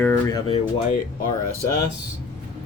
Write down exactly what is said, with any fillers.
Here we have a white R S S.